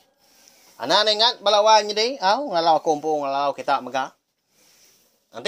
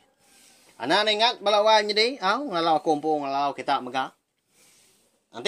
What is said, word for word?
Anak ingat balawan jadi, au ngalau kumpul ngalau kita megah.